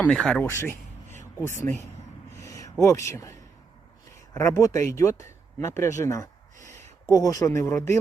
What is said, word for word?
Самый хороший, вкусный. В общем, работа идет напряжена. Кого що не вродило.